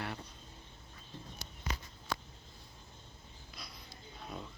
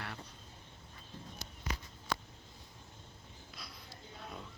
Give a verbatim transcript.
ครับ